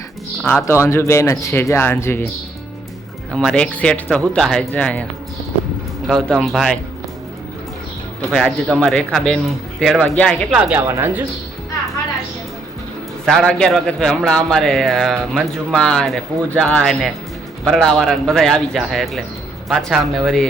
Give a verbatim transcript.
આ તો અંજુબેન જ છે. જા અંજુબેન અમારે એક સેટ તો હુતા હે. જા અહીંયા ગૌતમભાઈ. તો ભાઈ આજે તો અમારે રેખાબેન તેડવા ગયા. કેટલા વાગે આવવાના અંજુ? સાડા અગિયાર વાગે. ભાઈ હમણાં અમારે મંજુમાં ને પૂજા ને પરડાવાળા ને બધા આવી જાય એટલે પાછા અમે વળી